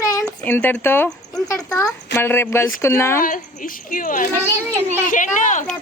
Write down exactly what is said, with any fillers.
ఇంతటితో ఇంతటితో మళ్ళీ రేపు కలుసుకుందాం.